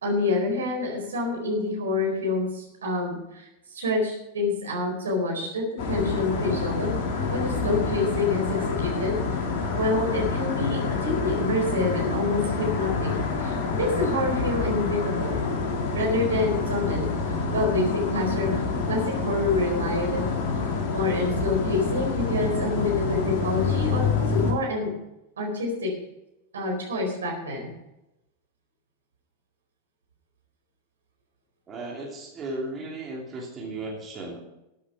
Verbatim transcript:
On the other hand, some indie horror films um, stretch things out so much that the tension keeps up. When the slow pacing is executed, well, it can be deeply immersive and almost hypnotic. It makes the horror feel inevitable rather than sudden. Well, basic classic, classic horror relied more on slow pacing because of limited technology or was it more an artistic uh, choice back then? Uh, it's a really interesting question.